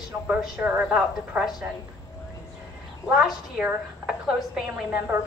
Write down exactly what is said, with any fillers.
brochure about depression. Last year, a close family member